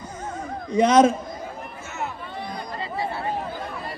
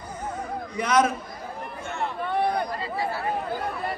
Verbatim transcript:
यार